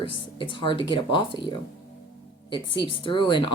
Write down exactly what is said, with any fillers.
It's hard to get up off of you. It seeps through and